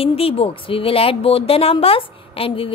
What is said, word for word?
In the box, we will add both the numbers and we will